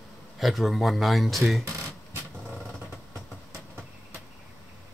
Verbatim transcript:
Headroom one ninety.